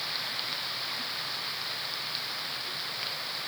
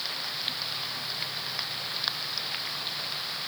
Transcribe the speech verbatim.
(no speech)